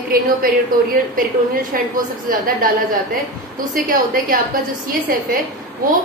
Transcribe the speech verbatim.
क्रेनियोपेरिटोनियल peritoneal shunt वो सबसे ज्यादा डाला जाता है। तो उससे क्या होता है कि आपका जो सी एस एफ है वो